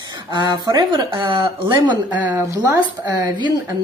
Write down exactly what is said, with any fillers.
Forever Lemon Blast, він